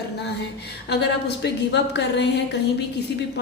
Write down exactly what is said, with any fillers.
करना है। अगर आप उस पर गिव अप कर रहे हैं, कहीं भी किसी भी